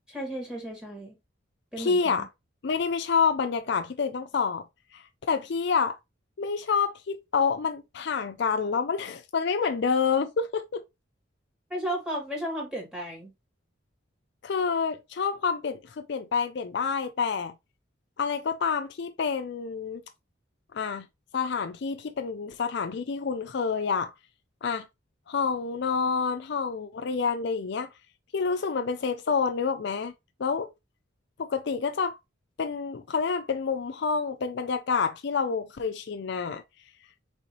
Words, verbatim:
ใช่ใช่ใช่ใช่ใช่เป็นเหมือนกันพี่อ่ะไม่ได้ไม่ชอบบรรยากาศที่ตัวเองต้องสอบแต่พี่อ่ะไม่ชอบที่โต๊ะมันห่างกันแล้วมันมันไม่เหมือนเดิม ไม่ชอบความไม่ชอบความเปลี่ยนแปลงคือชอบความเปลี่ยนคือเปลี่ยนแปลงเปลี่ยนได้แต่อะไรก็ตามที่เป็นอ่ะสถานที่ที่เป็นสถานที่ที่คุ้นเคยอ่ะอ่ะห้องนอนห้องเรียนอะไรอย่างเงี้ยพี่รู้สึกมันเป็นเซฟโซนนึกออกไหมแล้วปกติก็จะเป็นเขาเรียกว่าเป็นมุมห้องเป็นบรรยากาศที่เราเคยชินน่ะ